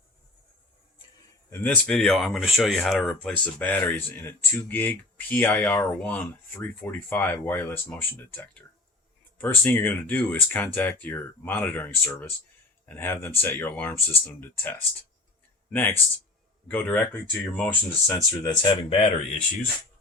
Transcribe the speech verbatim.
In this video, I'm going to show you how to replace the batteries in a two gig P I R one three forty-five wireless motion detector. First thing you're going to do is contact your monitoring service and have them set your alarm system to test. Next, go directly to your motion sensor that's having battery issues